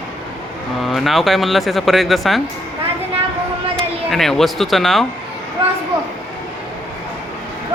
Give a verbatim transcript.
नाव काय म्हणलंस याचं परत एकदा सांग. माझं नाव मोहम्मद अली. नाही, वस्तूचं नाव क्रॉसबो.